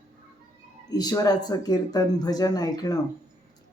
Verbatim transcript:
ईश्वराचं कीर्तन भजन ऐकणं